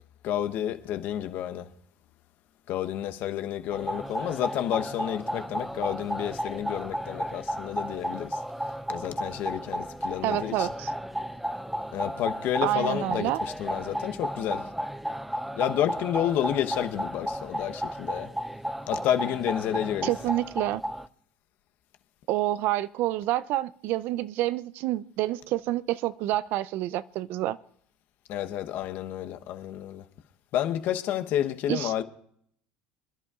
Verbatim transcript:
Gaudi dediğin gibi hani Gaudi'nin eserlerini görmemek olmaz. Zaten Barcelona'ya gitmek demek Gaudi'nin bir eserini görmek demek aslında da diyebiliriz. Zaten şehri kendisi planladığı evet, için. Evet. Ya, Park Güell'e falan öyle. Da gitmiştim ben zaten. Çok güzel. Ya dört gün dolu dolu geçer gibi Barcelona'da her şekilde. Hatta bir gün denize de gireriz. Kesinlikle. O harika olur. Zaten yazın gideceğimiz için deniz kesinlikle çok güzel karşılayacaktır bize. Evet evet aynen öyle. Aynen öyle. Ben birkaç tane tehlikeli İş... mahalle